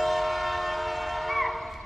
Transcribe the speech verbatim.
(no speech)